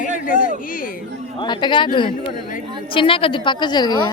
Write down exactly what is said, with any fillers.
అట్ట కాదు చిన్న కొద్ది పక్క జరుగు